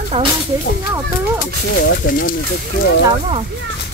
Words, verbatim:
Tao không chỉ cho nó một thứ. Cái ở trên nó cái cái. Đúng rồi.